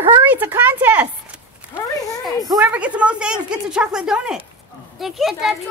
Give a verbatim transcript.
Hurry, it's a contest. Hurry, hurry. Whoever gets the most eggs gets a chocolate donut. The kid that's